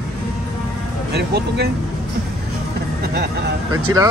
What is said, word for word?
Dari foto kan? Pensil